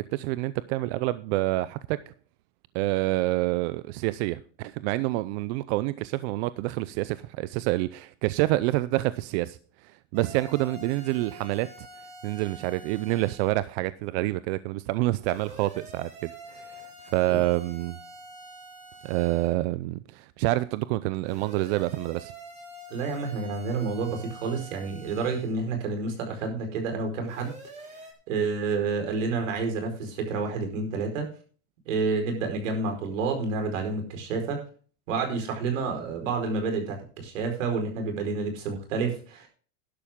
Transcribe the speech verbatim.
تكتشف ان انت بتعمل اغلب حاجتك سياسيه، مع انه من ضمن قوانين الكشافه ممنوع التدخل السياسي في السياسه، الكشافه لا تتدخل في السياسه. بس يعني كنا بننزل حملات، ننزل مش عارف ايه، بنملى الشوارع في حاجات غريبه كده، كانوا بيستعملونا استعمال خاطئ ساعات كده. ف مش عارف انتوا عندكم كان المنظر ازاي بقى في المدرسه؟ لا يا عم احنا كان عندنا الموضوع بسيط خالص، يعني لدرجه ان احنا كان المستر اخدنا كده انا وكام حد، آه قال لنا انا عايز انفذ فكره واحد اتنين تلاته، آه نبدا نجمع طلاب نعرض عليهم الكشافه، وقعد يشرح لنا بعض المبادئ بتاعت الكشافه، وان احنا بيبقى لنا لبس مختلف.